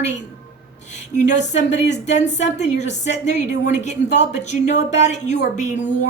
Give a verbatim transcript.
morning. You know somebody has done something, you're just sitting there, you don't want to get involved, but you know about it, you are being warned.